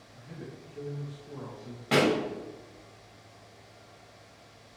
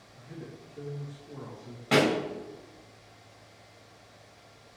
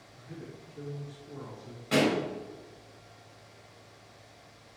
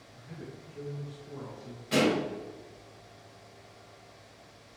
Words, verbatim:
Killing squirrels is